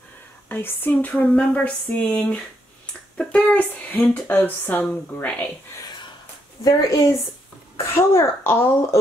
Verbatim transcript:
I seem to remember seeing the barest hint of some gray. There is color all over